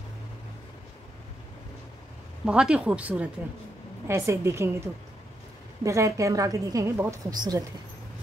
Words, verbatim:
बहुत ही खूबसूरत है, ऐसे दिखेंगे तो बगैर कैमरा के देखेंगे बहुत खूबसूरत है।